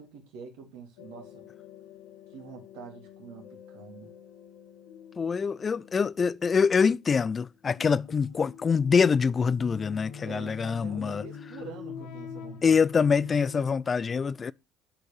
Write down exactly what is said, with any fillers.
O que, que é que eu penso, nossa, que vontade de comer uma picanha. Pô, eu, eu, eu, eu, eu, eu entendo. Aquela com, com com um dedo de gordura, né? Que a galera É uma ama. vez por ano que eu tenho essa Eu vontade. também tenho essa vontade. Eu,